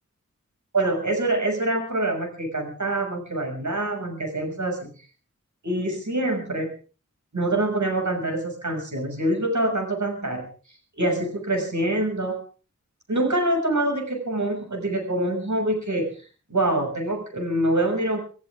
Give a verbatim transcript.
Bueno, eso era, eso era un programa que cantaban, que bailaban, que hacían cosas así. Y siempre nosotros nos poníamos a cantar esas canciones. Yo disfrutaba tanto cantar. Y así fui creciendo. Nunca lo he tomado de que como un, de que como un hobby que, wow, tengo, que- me voy a unir a un